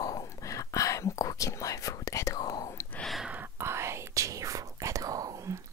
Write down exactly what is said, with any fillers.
home. I'm cooking my food at home. I cheerful at home.